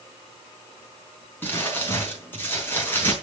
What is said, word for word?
(no speech)